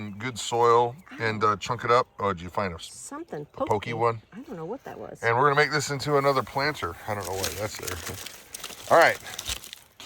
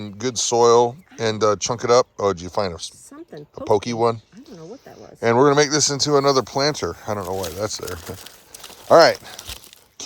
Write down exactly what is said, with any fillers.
good soil and uh, chunk it up. Oh, did you find a, Something pokey. a pokey one? I don't know what that was. And we're going to make this into another planter. I don't know why that's there. All right.